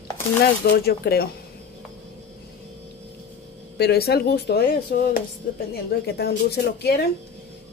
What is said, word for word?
Unas dos yo creo. Pero es al gusto, ¿eh? Eso es dependiendo de qué tan dulce lo quieran.